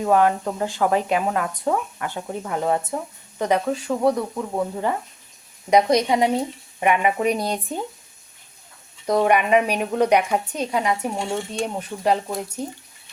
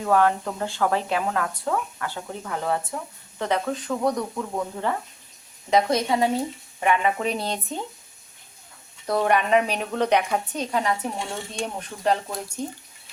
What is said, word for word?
One তোমরা সবাই কেমন আছো? আশা করি ভালো আছো। তো দেখো শুভ দুপুর বন্ধুরা। দেখো এখানে আমি রান্না করে নিয়েছি। তো রান্নার মেনুগুলো দেখাচ্ছি। এখানে আছে মূলো দিয়ে মসুর ডাল করেছি,